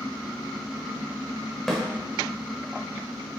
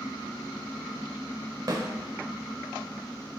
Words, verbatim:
(no speech)